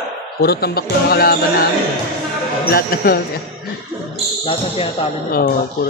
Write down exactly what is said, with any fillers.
Puro tambak yung mga laban namin. Lahat na lahat na tinatalo. Oo, puro